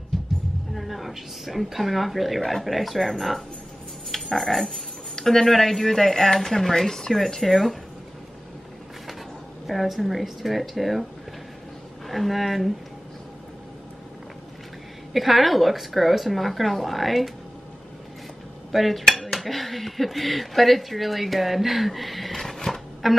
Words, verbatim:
I don't know, just I'm coming off really red, but I swear I'm not that red. And then what I do is I add some rice to it too. I add some rice to it too. And then it kind of looks gross, I'm not gonna lie. But it's really good. But it's really good. I'm